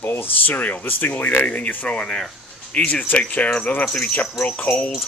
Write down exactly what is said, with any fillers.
bowls of cereal. This thing will eat anything you throw in there. Easy to take care of. Doesn't have to be kept real cold.